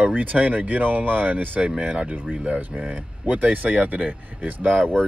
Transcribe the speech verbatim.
a retainer get online and say, man, I just relapsed, man. What they say after that, it's not worth